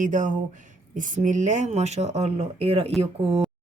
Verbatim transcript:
bidahu. Bismillah, masya Allah. Eh ra'yukum?